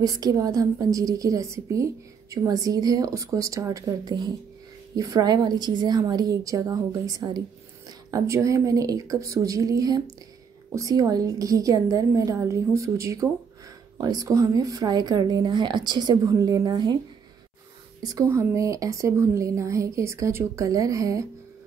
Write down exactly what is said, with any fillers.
इसके बाद हम पंजीरी की रेसिपी जो मज़ीद है उसको स्टार्ट करते हैं। ये फ्राई वाली चीज़ें हमारी एक जगह हो गई सारी। अब जो है मैंने एक कप सूजी ली है, उसी ऑयल घी के अंदर मैं डाल रही हूँ सूजी को और इसको हमें फ्राई कर लेना है, अच्छे से भून लेना है। इसको हमें ऐसे भून लेना है कि इसका जो कलर है